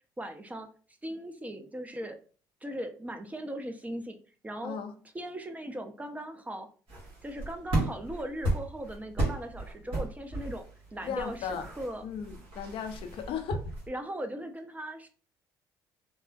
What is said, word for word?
晚上星星就是就是满天都是星星，然后嗯天是那种刚刚好，就是刚刚好落日过后的那个半个小时之后，天是那种蓝调时亮的，刻，嗯，蓝调时刻。然后我就会跟他